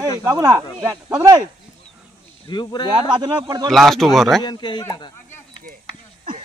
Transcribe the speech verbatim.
Last over है।